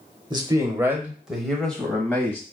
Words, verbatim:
This being read, the hearers were amazed